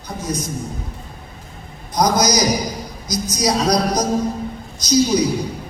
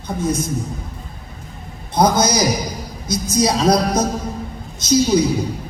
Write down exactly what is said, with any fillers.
합의했습니다. 과거에 잊지 않았던 시도이고